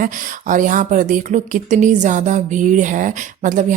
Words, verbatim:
और यहाँ पर देख लो कितनी ज़्यादा भीड़ है, मतलब